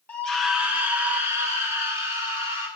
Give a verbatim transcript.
(no speech)